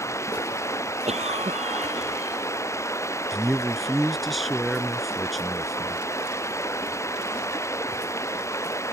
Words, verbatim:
And you've refused to share my fortune with me.